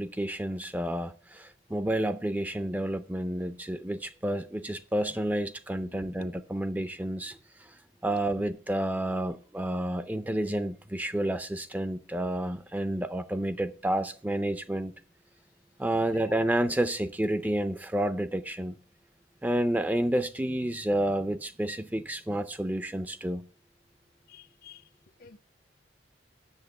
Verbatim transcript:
applications, uh, mobile application development, which which per, which is personalized content and recommendations uh, with uh, uh, intelligent visual assistant uh, and automated task management uh, that enhances security and fraud detection, and industries uh, with specific smart solutions too.